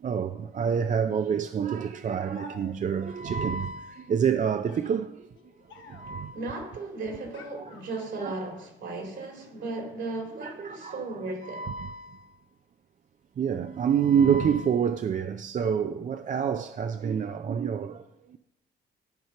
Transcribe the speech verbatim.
Oh, I have always wanted to try making jerk chicken. Is it uh, difficult? Not too difficult, just a lot of spices, but the flavor is so worth it. Yeah, I'm looking forward to it. So, what else has been uh, on your